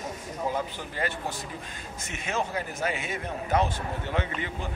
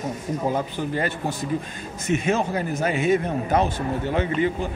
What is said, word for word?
com o colapso soviético, conseguiu se reorganizar e reinventar o seu modelo agrícola.